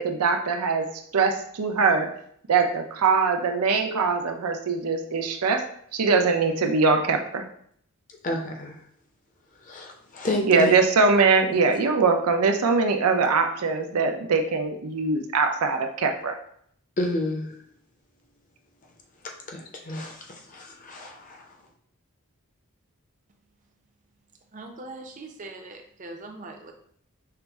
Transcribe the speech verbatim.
the doctor has stressed to her that the cause, the main cause of her seizures is stress, she doesn't need to be on Keppra. Okay. Thank yeah, you. There's so many, yeah, you're welcome. There's so many other options that they can use outside of Keppra. Mm-hmm. Gotcha. I'm glad she said it, because I'm like, look,